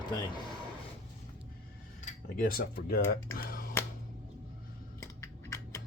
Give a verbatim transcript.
thing. I guess I forgot.